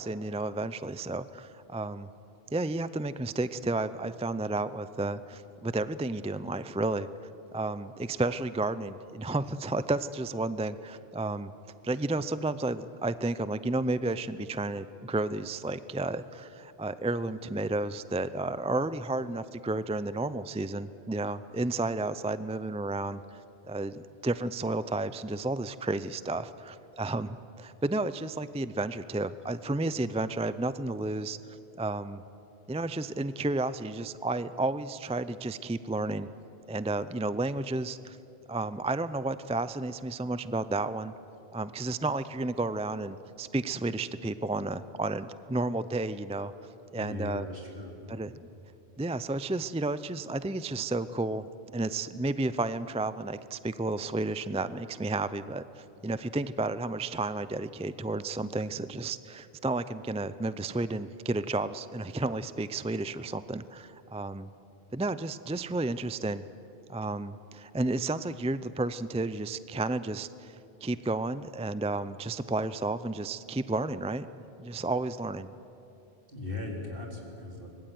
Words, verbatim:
and, you know, eventually. So, um, yeah, you have to make mistakes too. I I found that out with uh, with everything you do in life, really, um, especially gardening. You know, that's just one thing. Um, but you know, sometimes I I think I'm like, you know, maybe I shouldn't be trying to grow these like uh, uh, heirloom tomatoes that uh, are already hard enough to grow during the normal season. You know, inside, outside, moving around, uh, different soil types, and just all this crazy stuff. Um, but no, it's just like the adventure too. I, for me, it's the adventure. I have nothing to lose. Um, you know, it's just in curiosity. Just I always try to just keep learning, and uh, you know, languages. Um, I don't know what fascinates me so much about that one, because it's not like you're going to go around and speak Swedish to people on a on a normal day, you know. And Yeah, uh, that's true. but it, yeah, so it's just you know, it's just I think it's just so cool, and it's maybe if I am traveling, I could speak a little Swedish, and that makes me happy. But you know, if you think about it, how much time I dedicate towards some things, it just it's not like I'm gonna move to Sweden, get a job, s- and I can only speak Swedish or something. Um, but no, just just really interesting. Um, and it sounds like you're the person to just kind of just keep going and um, just apply yourself and just keep learning, right? Just always learning. Yeah, you got to, because